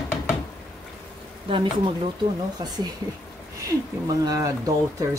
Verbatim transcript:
Dami ko magluto, no? Kasi yung mga daughters